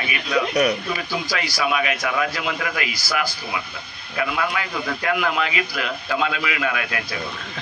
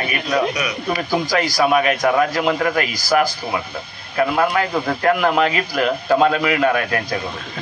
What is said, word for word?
सांगितलं तुम्ही तुमचा हिस्सा मागायचा, राज्यमंत्र्याचा हिस्सा असतो म्हटलं, कारण मला माहित होतं त्यांना मागितलं तर मला मिळणार आहे त्यांच्याकडून.